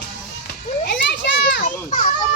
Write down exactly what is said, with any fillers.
Ella siya!